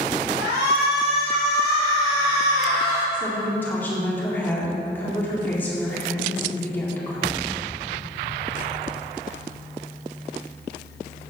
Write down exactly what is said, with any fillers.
Suddenly, Tasha bent her head and covered her face with her hands and began to cry.